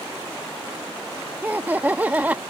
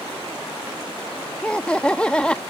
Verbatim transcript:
Ha ha ha ha!